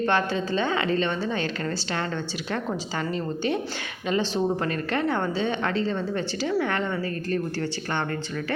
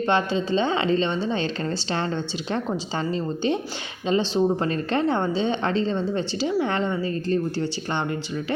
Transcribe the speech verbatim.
பாத்திரத்தில் அடியில் வந்து நான் ஏற்கனவே ஸ்டாண்ட் வச்சுருக்கேன். கொஞ்சம் தண்ணி ஊற்றி நல்லா சூடு பண்ணியிருக்கேன். நான் வந்து அடியில் வந்து வச்சுட்டு மேலே வந்து இட்லி ஊற்றி வச்சுக்கலாம் அப்படின்னு சொல்லிட்டு